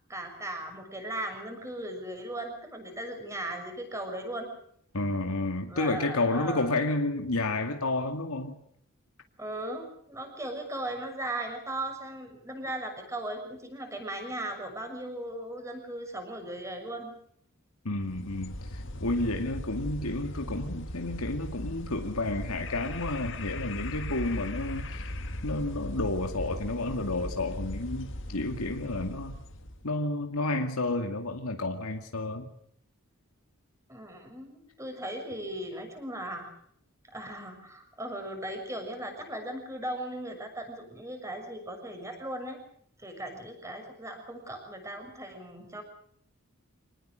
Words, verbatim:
cả cả một cái làng dân cư ở dưới luôn, tức là người ta dựng nhà ở dưới cái cầu đấy luôn. Ừ, ừ. Tức là cái cầu đó nó cũng phải dài với to lắm đúng không? Ừ, nó kiểu cái cầu ấy nó dài nó to, xong đâm ra là cái cầu ấy cũng chính là cái mái nhà của bao nhiêu dân cư sống ở dưới đấy luôn. Ừ, ừ. Ui như vậy nó cũng kiểu tôi cũng thấy cái kiểu nó cũng thượng vàng hạ cám quá, nghĩa là những cái khu mà nó nó, nó đồ sộ thì nó vẫn là đồ sộ, còn những kiểu kiểu là nó nó nó hoang sơ thì nó vẫn là còn hoang sơ. Ừ. Tôi thấy thì nói chung là à, ở đấy kiểu như là chắc là dân cư đông nên người ta tận dụng những cái gì có thể nhất luôn đấy, kể cả những cái thuộc dạng công cộng người ta cũng thành cho